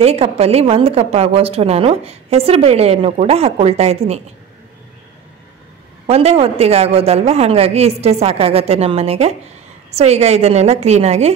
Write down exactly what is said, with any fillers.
ಅದೇ ಕಪ್ಪಲ್ಲಿ ಒಂದು ಕಪ್ ಆಗುವಷ್ಟು ನಾನು ಹೆಸರು ಬೇಳೆಯನ್ನು ಕೂಡ ಹಾಕ್ಕೊಳ್ತಾ ಇದ್ದೀನಿ. ಒಂದೇ ಹೊತ್ತಿಗೆ ಆಗೋದಲ್ವ, ಹಾಗಾಗಿ ಇಷ್ಟೇ ಸಾಕಾಗತ್ತೆ ನಮ್ಮ ಮನೆಗೆ. ಸೊ ಈಗ ಇದನ್ನೆಲ್ಲ ಕ್ಲೀನಾಗಿ